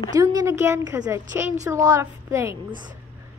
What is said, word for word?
I'm doing it again because I changed a lot of things.